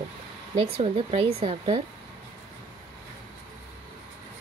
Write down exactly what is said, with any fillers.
next வந்து price after